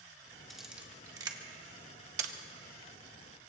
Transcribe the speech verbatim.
(no speech)